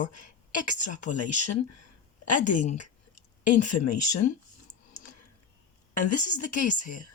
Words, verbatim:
extrapolation, adding information, and this is the case here.